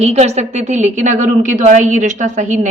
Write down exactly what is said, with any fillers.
ही कर सकते थे, लेकिन अगर उनके द्वारा ये रिश्ता सही नहीं